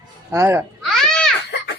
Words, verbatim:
Ah.